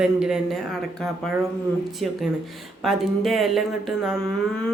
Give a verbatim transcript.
ഫ്രണ്ടിൽ തന്നെ അടക്കാപ്പഴം മൂച്ചിയൊക്കെയാണ്. അപ്പം അതിൻ്റെ എല്ലാം ഇങ്ങോട്ട് നന്ന